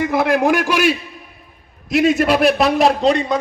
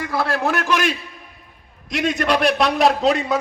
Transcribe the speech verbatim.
ভাবে মনে করি তিনি যেভাবে বাংলার গরিব